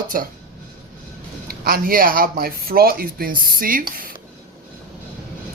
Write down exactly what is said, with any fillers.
water. And here I have my flour is being sieved.